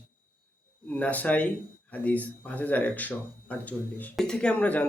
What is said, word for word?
নাসাই হাদিস পাঁচ হাজার একশো আটচল্লিশ। এই থেকে আমরা জানতে